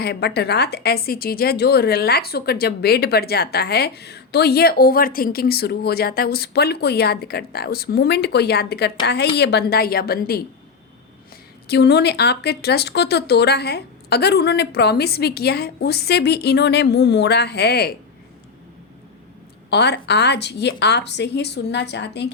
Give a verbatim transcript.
है, बट रात ऐसी चीज़ है जो रिलैक्स होकर जब बेड पर जाता है तो ये ओवर थिंकिंग शुरू हो जाता है, उस पल को याद करता है, उस मोमेंट को याद करता है ये बंदा या बंदी कि उन्होंने आपके ट्रस्ट को तो तोड़ा है, अगर उन्होंने प्रॉमिस भी किया है उससे भी इन्होंने मुंह मोड़ा है, और आज ये आपसे ही सुनना चाहते हैं